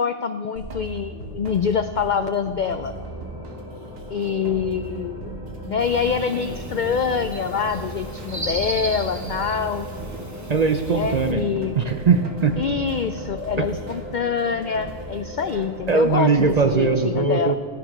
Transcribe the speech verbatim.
importa muito em, em medir as palavras dela. E, né, e aí ela é meio estranha lá, do jeitinho dela e tal. Ela é espontânea. É, e, isso, ela é espontânea. É isso aí, entendeu? É uma amiga fazendo.